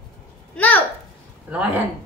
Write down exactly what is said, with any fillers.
No. Ryan.